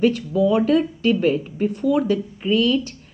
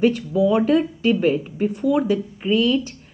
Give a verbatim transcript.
which bordered Tibet before the Great